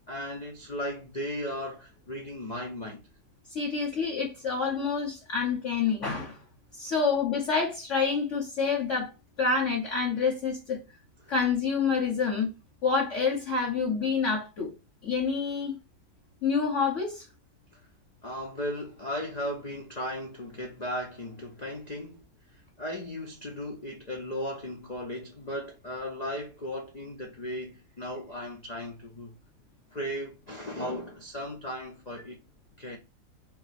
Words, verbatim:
and it's like they are reading my mind. Seriously, it's almost uncanny. So, besides trying to save the planet and resist consumerism, what else have you been up to? Any new hobbies? Uh, well, I have been trying to get back into painting. I used to do it a lot in college, but uh, life got in that way. Now I'm trying to crave out some time for it again.